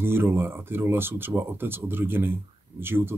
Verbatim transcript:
role a ty role jsou třeba otec od rodiny, žiju to